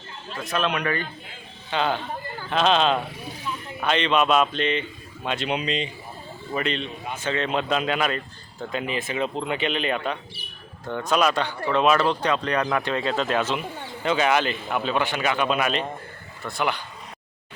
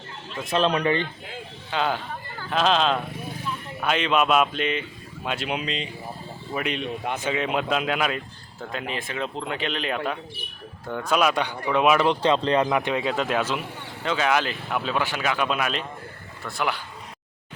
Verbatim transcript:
तर चला मंडळी, हां हां आई बाबा आपले, माझी मम्मी, वडील सगळे मतदान देणार आहेत. तर त्यांनी हे सगळं पूर्ण केलेलं आहे आता. तर चला आता थोडं वाट बघतो, आपले नातेवाईक येतात ते अजून. तेव्हा काय आले आपले प्रशांत काका पण आले. तर चला.